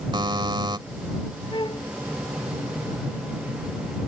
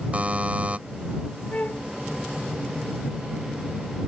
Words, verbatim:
(no speech)